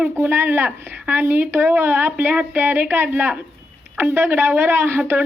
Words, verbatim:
हुडकून आणला आणि तो आपले हत्यारे काढला. दगडावर हातोडा